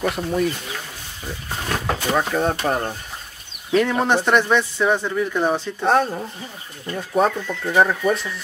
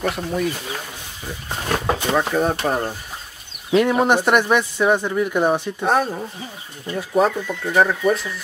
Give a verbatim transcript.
cosa muy... que va a quedar para las... Mínimo unas tres veces se va a servir el calabacito. Ah, no. Unas cuatro para que agarre fuerzas.